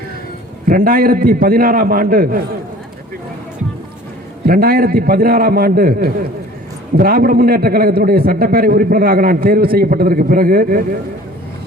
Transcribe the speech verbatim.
ரெண்டாயிரத்தி பதினாறாம் ஆண்டு ரெண்டாயிரத்தி பதினாறாம் ஆண்டு திராவிட முன்னேற்ற கழகத்தினுடைய சட்டப்பேரவை உறுப்பினராக நான் தேர்வு செய்யப்பட்டதற்கு பிறகு